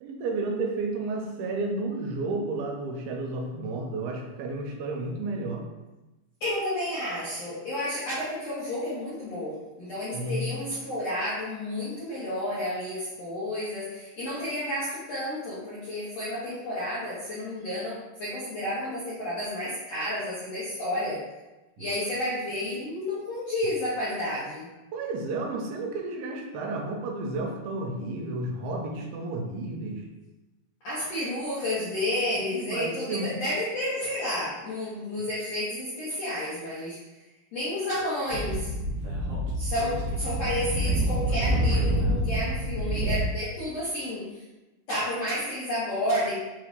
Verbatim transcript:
Eles deveriam ter feito uma série do jogo lá do Shadows of Mordor. Eu acho que ficaria uma história muito melhor. Eu também acho. Eu acho, até porque o jogo é muito bom. Então eles Uhum. teriam explorado muito melhor ali as coisas e não teria gasto tanto, porque foi uma temporada, se eu não me engano, foi considerada uma das temporadas mais caras assim da história. E aí você vai ver e não condiz a qualidade. Pois é, eu não sei no que eles gastaram. A roupa dos elfos tá horrível, os hobbits estão horríveis. As perucas deles, né, e Mas tudo, deve eu- ter, sei lá, no- nos efeitos especiais, mas nem os anões são, são parecidos com qualquer livro, com qualquer filme, é, é tudo assim, tá? Por mais que eles abordem